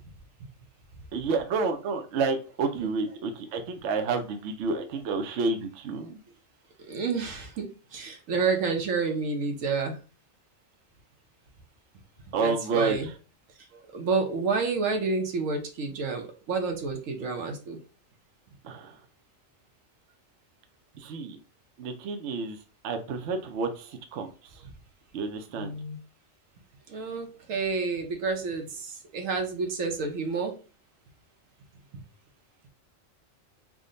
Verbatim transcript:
Yeah, no, no, like, okay, wait, okay. I think I have the video. I think I'll share it with you. Never can share with me later. Oh That's God. fine. But why why didn't you watch K drama? Why don't you watch K dramas though? See, the thing is, I prefer to watch sitcoms. You understand? Okay, because it's it has good sense of humor.